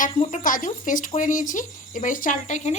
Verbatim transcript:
এক মুঠো কাজু পেস্ট করে নিয়েছি। এবার চালটা এখানে